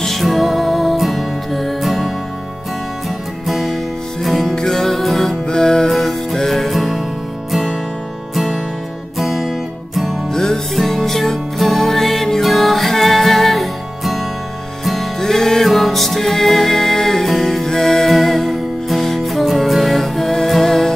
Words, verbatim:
shoulder. Think of a birthday, the things you put in your head, they won't stay.